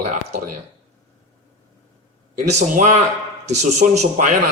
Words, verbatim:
oleh aktornya. Ini semua disusun supaya